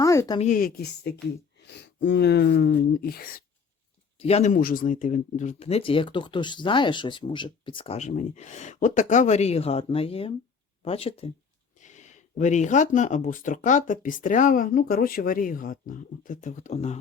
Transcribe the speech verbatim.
знаю, там є якісь такі, їх я не можу знайти в інтернеті, як то хтось знає щось, може підскаже мені. От така варієгатна є, бачите? Варієгатна або строката, пістрява, ну, коротше, варієгатна. От це от вона.